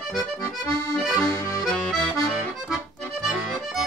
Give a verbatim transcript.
(no speech)